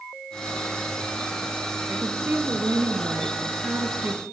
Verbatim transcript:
I could feel the wind in my life. It kind of take